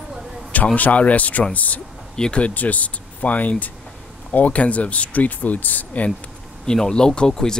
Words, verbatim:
Changsha restaurants. You could just find all kinds of street foods and, you know, local cuisine.